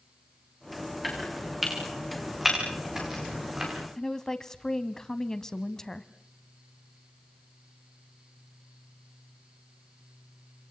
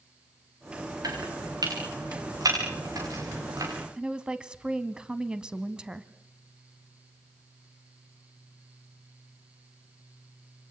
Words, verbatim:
And it was like spring coming into winter.